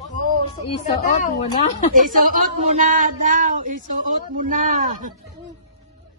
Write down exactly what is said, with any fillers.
Isuot mo na. Isuot mo na daw. Isuot mo na.